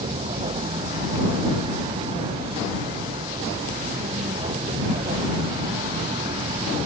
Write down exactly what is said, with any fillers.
(no speech)